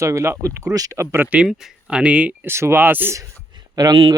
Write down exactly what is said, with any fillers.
चवीला उत्कृष्ट अप्रतिम आणि सुवास रंग